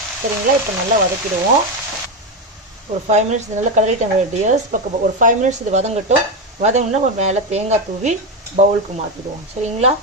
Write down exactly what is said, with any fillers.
சரிங்களா. இப்போ நல்லா வதக்கிடுவோம். ஒரு ஃபைவ் மினிட்ஸ் நல்லா கலரிட்டாங்க டியர்ஸ். பக்கம் ஒரு ஃபைவ் மினிட்ஸ் இது வதங்கட்டும். வதங்கினா மேலே தேங்காய் தூவி பவுலுக்கு மாற்றிடுவோம். சரிங்களா.